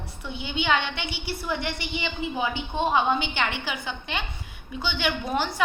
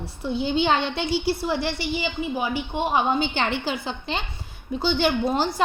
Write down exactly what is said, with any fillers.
तो ये भी आ जाता है कि किस वजह से ये अपनी बॉडी को हवा में कैरी कर सकते हैं, बिकॉज देयर बोन्स